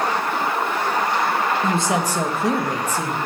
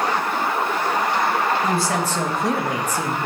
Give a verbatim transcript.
You said so clearly, it seemed.